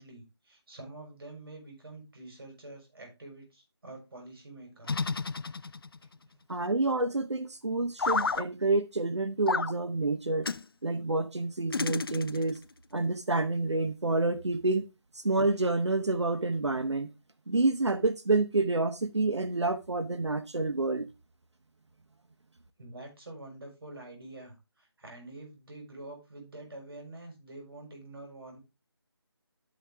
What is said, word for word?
Some of them may become researchers, activists, or policymakers. I also think schools should encourage children to observe nature, like watching seasonal changes, understanding rainfall, or keeping small journals about environment. These habits build curiosity and love for the natural world. That's a wonderful idea. And if they grow up with that awareness, they won't ignore one.